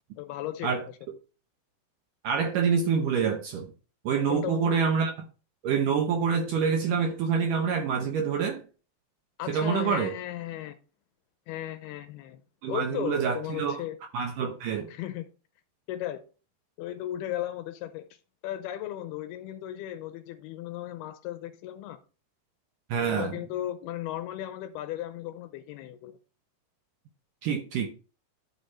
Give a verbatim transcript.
ভালো ছিল আর আসলে। আরেকটা জিনিস তুমি ভুলে যাচ্ছ, ওই কোনটা নৌকো বন্ধু? করে আমরা ওই নৌকো করে চলে গেছিলাম একটুখানি আমরা এক মাঝিকে ধরে, সেটা আচ্ছা, মনে পড়ে? হ্যাঁ হ্যাঁ হ্যাঁ হ্যাঁ হ্যাঁ হ্যাঁ। ওই ওই তো মাঝিগুলো তোমার যাচ্ছিল হচ্ছে মাছ ধরতে। সেটাই। তো ওই তো উঠে গেলাম ওদের সাথে। তা যাই বলো বন্ধু, ওই দিন কিন্তু ওই যে নদীর যে বিভিন্ন ধরনের মাছ টাছ দেখছিলাম না, হ্যাঁ, ওগুলা কিন্তু মানে নর্মালি আমাদের বাজারে আমি কখনো দেখি নাই ওগুলো। ঠিক ঠিক।